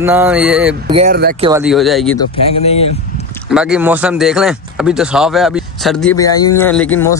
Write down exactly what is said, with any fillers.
ना ये बगैर रखे वाली हो जाएगी तो फेंक देंगे। बाकी मौसम देख लें, अभी तो साफ है, अभी सर्दी भी आई हुई है लेकिन मौसम